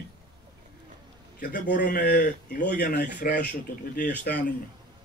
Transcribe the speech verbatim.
και δεν μπορώ με λόγια να εκφράσω το τι αισθάνομαι.